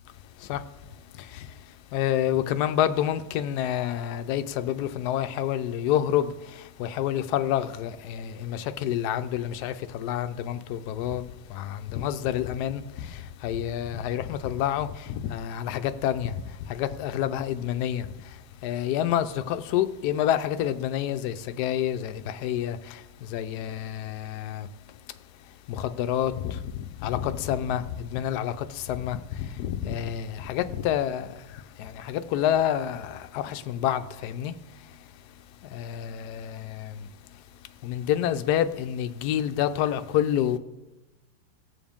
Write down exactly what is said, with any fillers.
صح. آه، وكمان برضو ممكن آه، ده يتسبب له في ان هو يحاول يهرب ويحاول يفرغ آه، المشاكل اللي عنده اللي مش عارف يطلعها عند مامته وباباه وعند مصدر الامان. هي هيروح مطلعه آه، على حاجات تانية، حاجات اغلبها ادمانية. آه، يا اما اصدقاء سوء، يا اما بقى الحاجات الادمانية زي السجاير، زي الاباحية، زي آه، مخدرات، علاقات سامة، ادمان العلاقات السامة. آه، حاجات آه، يعني حاجات كلها اوحش من بعض، فاهمني؟ آه، ومن ضمن اسباب ان الجيل ده طالع كله